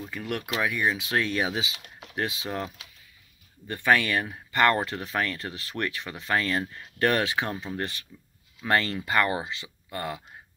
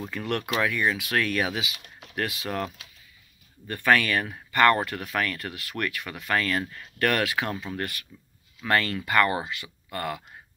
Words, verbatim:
We can look right here and see, yeah, this this uh, the fan, power to the fan, to the switch for the fan does come from this main power uh,